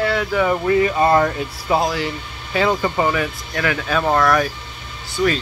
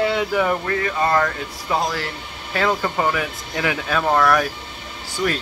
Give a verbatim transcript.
And uh, we are installing panel components in an M R I suite.